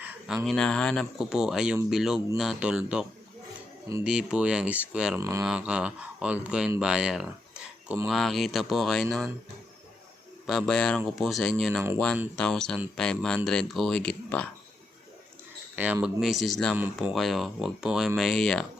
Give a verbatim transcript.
Ang hinahanap ko po ay yung bilog na tuldok. Hindi po yung square, mga ka-altcoin buyer. Kung makakita po kayo nun, babayaran ko po sa inyo ng one thousand five hundred o higit pa. Kaya mag-message lamang po kayo. Huwag po kayo mahihiya